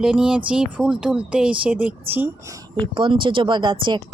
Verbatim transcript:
তুলে নিয়েছি। ফুল তুলতে এসে দেখছি এই পঞ্চজবা গাছে একটা